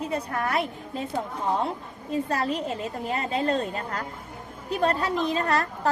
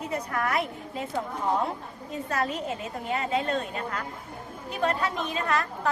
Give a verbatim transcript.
ที่จะใช้ในส่วนของอินซาลีเอเลสตัวนี้ได้เลยนะคะพี่เบิร์ดท่านนี้นะคะ